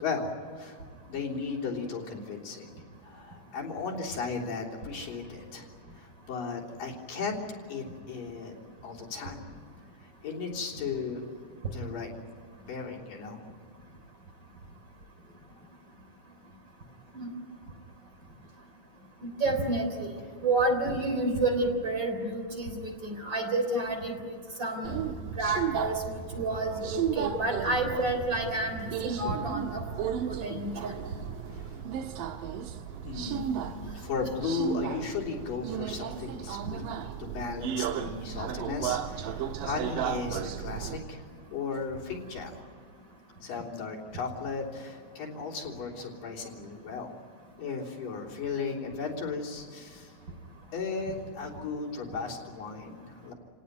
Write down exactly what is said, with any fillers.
Well, they need a little convincing. I'm on the side that appreciate it, but I can't eat it all the time. It needs to the right pairing, you know. Definitely. What do you usually pair blue cheese within? I just had it with some crackers, which was okay, but I felt like I'm missing out on the full potential. This stop is Shinbari. For blue, I usually go for Your something exit is on the sweet right. to 이 balance the 역은 saltiness. 반대편과 전동차 Honey 사이가 is a 멀습니다. classic, or fig jam. Some dark chocolate can also work surprisingly well if you're feeling adventurous, and a good robust wine